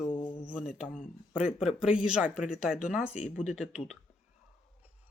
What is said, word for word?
вони там при, при, приїжджають, прилітають до нас і будете тут.